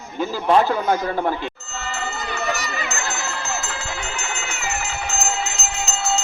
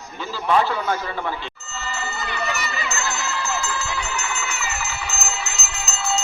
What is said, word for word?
ఎన్ని భాషలు ఉన్నాయి చూడండి మనకి.